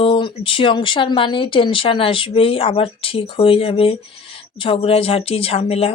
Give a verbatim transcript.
তো সংসার মানে টেনশান আসবেই, আবার ঠিক হয়ে যাবে, ঝগড়াঝাঁটি ঝামেলা